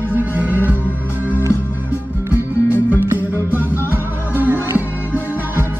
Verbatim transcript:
(no speech)